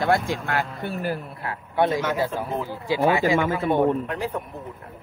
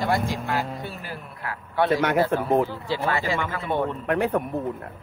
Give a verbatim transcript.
แต่ว่าเจ็ดมาครึ่งหนึ่งค่ะก็เลยมาแค่สมบูรณ์เจ็ดมาแค่ข้างบนมันไม่สมบูรณ์